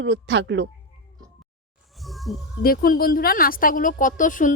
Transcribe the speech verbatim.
রোদ থাকলো। দেখুন বন্ধুরা নাস্তাগুলো কত সুন্দর